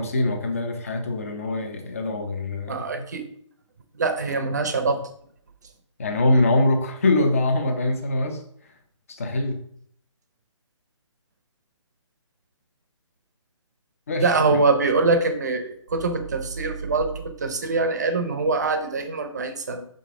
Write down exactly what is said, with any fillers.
المصريين، هو كان بيعمل في حياته غير ان هو يدعو ال... آه اكيد. لا هي ملهاش علاقه. يعني هو من عمره كله ده عمر أربعين سنة بس؟ مستحيل. لا ماشي هو يعني. بيقول لك ان كتب التفسير، في بعض كتب التفسير يعني قالوا ان هو قعد يدعيهم أربعين سنه.